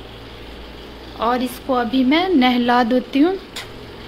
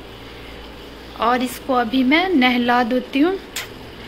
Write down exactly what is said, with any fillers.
और इसको अभी मैं नहला देती हूँ।